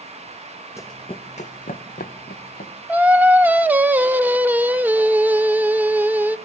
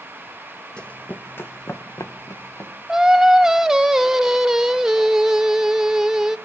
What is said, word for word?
(no speech)